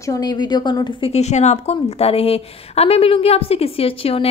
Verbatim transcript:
अच्छी नई वीडियो का नोटिफिकेशन आपको मिलता रहे। अब मैं मिलूंगी आपसे किसी अच्छी